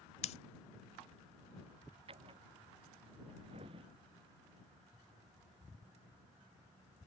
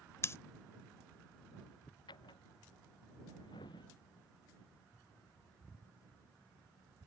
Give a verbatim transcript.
(no speech)